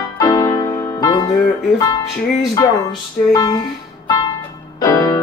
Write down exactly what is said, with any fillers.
Wonder if she's gonna stay.